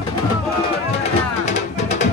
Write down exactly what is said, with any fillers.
(no speech)